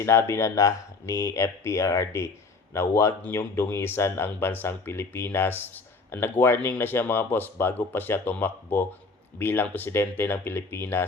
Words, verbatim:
Sinabi na na ni F P R R D na huwag niyong dungisan ang bansang Pilipinas. Nag-warning na siya mga boss bago pa siya tumakbo bilang presidente ng Pilipinas.